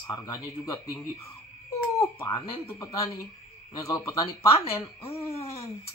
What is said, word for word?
harganya juga tinggi. Uh, panen tuh petani. Nah kalau petani panen, hmm,